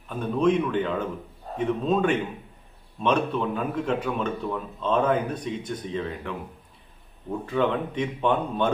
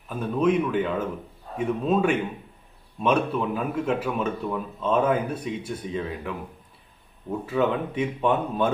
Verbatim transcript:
அந்த நோயினுடைய அளவு, இது மூன்றையும் மருத்துவன், நன்கு கற்ற மருத்துவன் ஆராய்ந்து சிகிச்சை செய்ய வேண்டும். உற்றவன் தீர்ப்பான் மரு